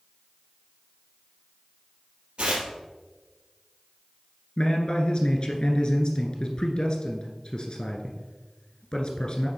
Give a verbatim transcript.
Man, by his nature and his instinct, is predestined to society, but his personality